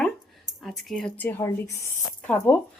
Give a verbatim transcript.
আজকে হচ্ছে হরলিক্স খাবো